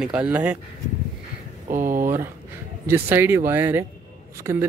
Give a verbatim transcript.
निकालना है। और जिस साइड ये वायर है उसके अंदर